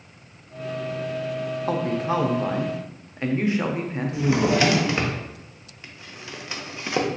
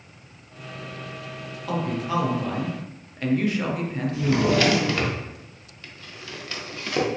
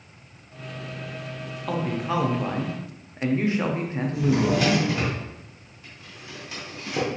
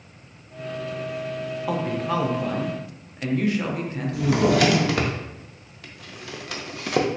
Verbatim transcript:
I'll be Columbine, and you shall be Pantaloon Boy.